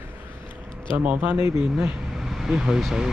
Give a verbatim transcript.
再望翻呢邊呢，啲去水